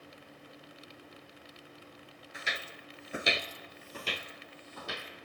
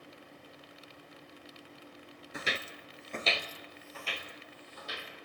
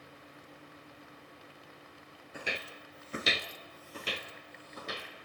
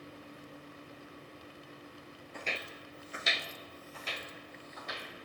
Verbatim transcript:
(no speech)